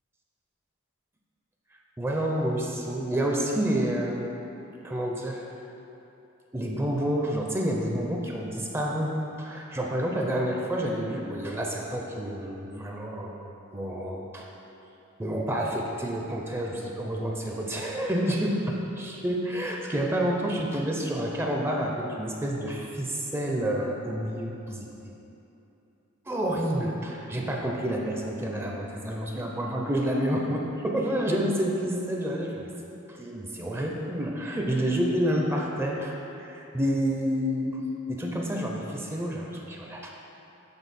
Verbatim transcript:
Ouais, non, moi aussi. Il y a aussi les, euh, comment dire, les bonbons. Genre, tu sais, il y a des bonbons qui ont disparu. Genre, par exemple, la dernière fois, j'avais vu, bon, il y en a certains qui vraiment euh, m'ont- ne m'ont pas affecté. Au contraire, je dis heureusement que c'est retiré du marché. Parce qu'il n'y a pas longtemps, je suis tombé sur un carambar avec une espèce de ficelle euh, au milieu. Ils étaient horribles. J'ai pas compris la personne qui avait inventé ça. J'en suis à un point que je l'avais. J'ai vu cette ficelle, j'avais fait, c'est c'est horrible. Je l'ai jeté même par terre. Des, des trucs comme ça, genre des ficellos, j'ai un truc, voilà.